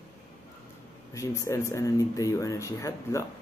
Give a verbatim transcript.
ماشي مسألة أنني تضايق أنا لشي حد، لا،